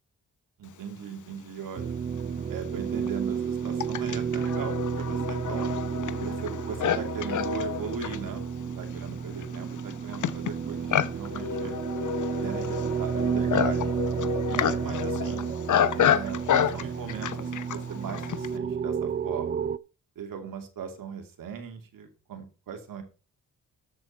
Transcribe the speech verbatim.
Entendi, entendi. Olha, é, tô entendendo essa situação aí, até legal, porque você tá você você tá querendo evoluir, né, tá querendo perder tempo, tá querendo fazer coisas que realmente, eh, resultados legais. E mas assim, eh, quais são os momentos, assim, que você mais se sente dessa forma? Teve alguma situação recente? Como quais são